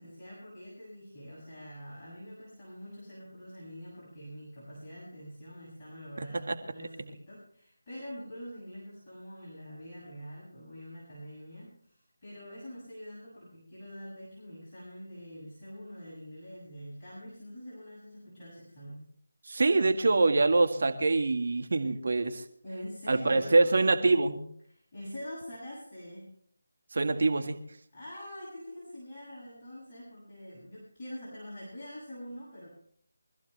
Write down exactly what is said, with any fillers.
Esencial porque ya te dije, o sea, a mí me cuesta mucho hacer los cursos en línea porque mi capacidad de atención está malograda a través de TikTok, pero mis cursos de inglés los tomo en la vida real, pues voy a una academia, pero eso me está ayudando porque quiero dar, de hecho, mi examen del C uno del inglés, del Cambridge. No sé si alguna vez has escuchado ese examen. Sí, de hecho ya lo saqué y, y, pues ¿En al parecer soy serio? nativo. ¿El C dos sacaste? Soy nativo, sí. Ah, tienes que enseñar entonces porque yo quiero sacar, o sea, voy a dar C uno, pero